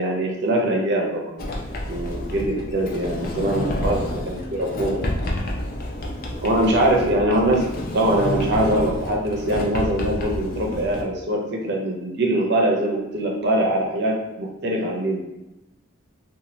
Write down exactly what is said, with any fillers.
يعني اختلاف الأجيال طبعًا، وقلة التربية مثلًا خلاص في عقوبة، وأنا مش عارف يعني هو الناس طبعًا أنا مش عارف أقول حد بس يعني معظم الناس برضه بتربي عيالها، بس هو الفكرة إن الجيل اللي طالع زي ما قُلت لك طالع على حاجات مختلفة عننا.